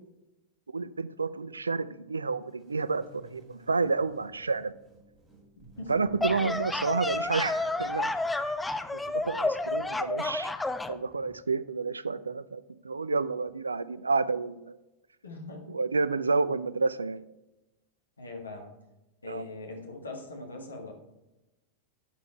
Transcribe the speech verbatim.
تقول البنت تقعد تقول الشعر بايديها وبرجليها بقى، هي منفعله قوي مع الشعر. فانا كنت بعمل ايس كريم ببلاش وقتها، كنت بقول يلا بقى ادينا قاعدين قاعده وادينا بنزوغ من المدرسه يعني. ايوه فاهم. إيه انت كنت اصلا مدرسه ولا؟